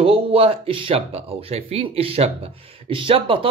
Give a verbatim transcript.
هو الشابة اهو، شايفين الشابة الشابة